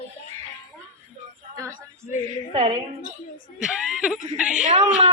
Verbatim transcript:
సరే